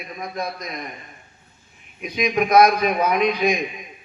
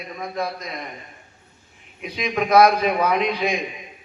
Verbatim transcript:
देखना चाहते हैं। इसी प्रकार से वाणी से